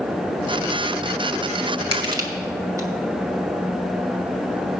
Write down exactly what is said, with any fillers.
(no speech)